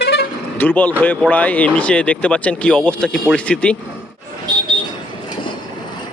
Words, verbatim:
দুর্বল হয়ে পড়ায় এই নিচে দেখতে পাচ্ছেন কি অবস্থা, কি পরিস্থিতি।